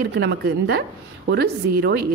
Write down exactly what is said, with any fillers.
இருக்கு நமக்கு இந்த ஒரு ஜீரோ